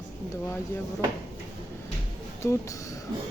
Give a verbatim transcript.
два євро. Тут